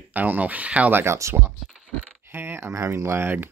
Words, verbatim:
I don't know how that got swapped. I'm having lag.